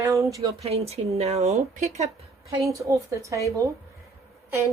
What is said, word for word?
Around your painting now, pick up paint off the table